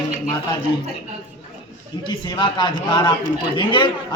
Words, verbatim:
माता जी इनकी सेवा का अधिकार आप इनको देंगे।